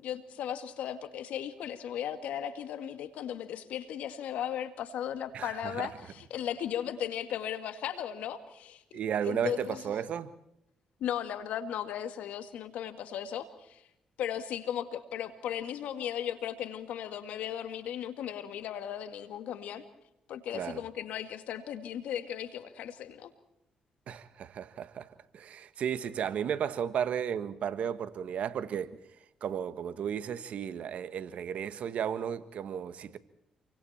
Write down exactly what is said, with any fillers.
Yo estaba asustada porque decía, híjoles, me voy a quedar aquí dormida y cuando me despierte ya se me va a haber pasado la parada en la que yo me tenía que haber bajado, ¿no? ¿Y alguna vez te pasó Entonces, eso? no, la verdad no, gracias a Dios nunca me pasó eso. Pero sí como que, pero por el mismo miedo yo creo que nunca me, do- me había dormido y nunca me dormí, la verdad, en ningún camión. Porque era así como Claro. que no hay que estar pendiente de que hay que bajarse, ¿no? Sí, sí, sí, a mí me pasó un par de, en un par de oportunidades porque, como, como tú dices, sí, la- el regreso ya uno, como si te